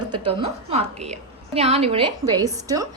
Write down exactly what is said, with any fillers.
എടുത്തിട്ടൊന്ന് mark ചെയ്യാം. ഞാനിവിടെ വേസ്റ്റും